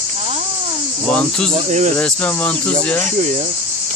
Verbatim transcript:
Vantuz, evet. Resmen vantuz ya. Yapışıyor ya.